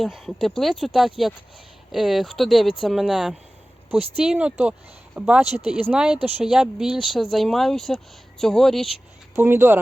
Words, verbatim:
теплицю, так як е, хто дивиться мене постійно, то бачите і знаєте, що я більше займаюся цьогоріч помідорами.